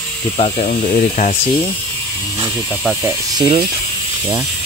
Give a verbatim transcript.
dipakai untuk irigasi. Ini kita pakai seal ya.